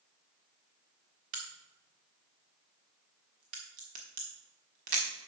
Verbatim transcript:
(no speech)